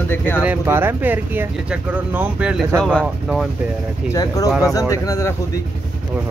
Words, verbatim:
देखें बारह एम्पेयर की है, ये चेक करो, नौ एम्पेयर लिखा हुआ है, नौ एम्पेयर है, ठीक है। चेक करो वजन देखना जरा खुद ही।